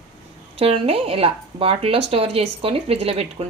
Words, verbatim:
చూడండి ఇలా బాటిల్లో స్టోర్ చేసుకొని ఫ్రిడ్జ్లో పెట్టుకుంటాం.